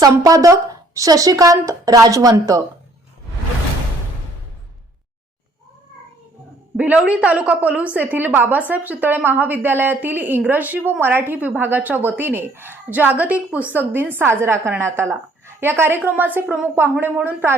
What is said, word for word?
संपादक शशिकांत राजवंत। भिलवडी तालुका पोलीस येथील बाबासाहेब चितळे महाविद्यालयातील इंग्रजी व मराठी विभागाच्या वतीने जागतिक पुस्तक दिन साजरा करण्यात आला। या कार्यक्रमाचे प्रमुख पाहुणे म्हणून